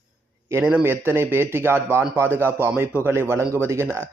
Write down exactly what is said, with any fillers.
எனினும் எத்தனை பேட்ரியாட் வான் பாதுகாப்பு அமைப்புகளை வழங்குவது என